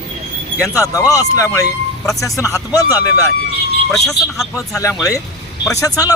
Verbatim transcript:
यांचा दबाव असल्यामुळे प्रशासन हतबल झालेलं आहे. प्रशासन हतबल झाल्यामुळे प्रशासनाला